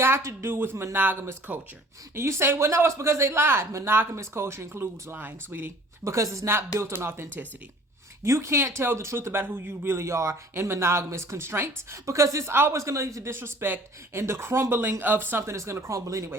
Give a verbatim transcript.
got to do with monogamous culture. And you say, well, no, it's because they lied. Monogamous culture includes lying, sweetie, because it's not built on authenticity. You can't tell the truth about who you really are in monogamous constraints because it's always going to lead to disrespect and the crumbling of something that's going to crumble anyway.